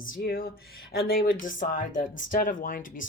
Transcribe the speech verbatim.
you, and they would decide that instead of wanting to be